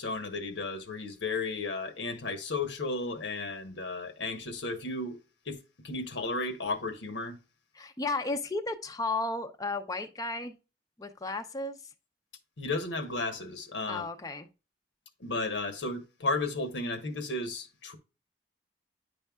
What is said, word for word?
persona that he does, where he's very uh, antisocial and uh, anxious. So if you, if can you tolerate awkward humor? Yeah, is he the tall uh, white guy with glasses? He doesn't have glasses. Um, oh, okay. But uh, so part of his whole thing, and I think this is tr